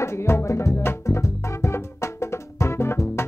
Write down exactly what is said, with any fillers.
지금 영어까지 간다.